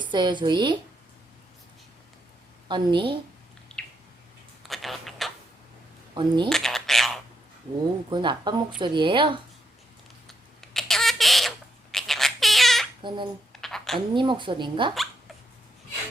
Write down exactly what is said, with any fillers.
있어요, 조이? 언니? 언니? 오, 그건 아빠 목소리예요? 그거는 언니 목소리인가?